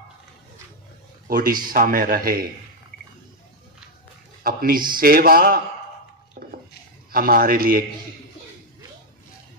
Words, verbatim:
उड़ीसा में रहे, अपनी सेवा हमारे लिए की।